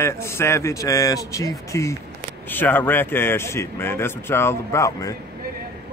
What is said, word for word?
That savage ass Chief Keef Chirac ass shit, man. That's what y'all about, man.